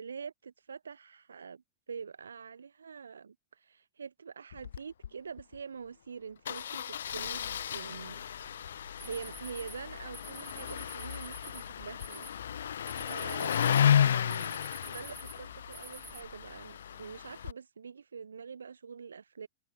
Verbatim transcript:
اللي هي بتتفتح بيبقى عليها، هي بتبقى حديد كده بس هي مواسير انت ممكن تدخليها يعني. هي هي زنقة وكل حاجة بس هي ممكن تتدخل. ده اللي بفكر فيه أول حاجة بقى، يعني مش عارفة بس بيجي في دماغي بقى شغل الأفلام.